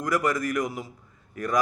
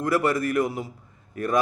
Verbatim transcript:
ദൂരപരിധിയിലോ ഒന്നും ഇറാൻ